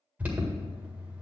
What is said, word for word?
(no speech)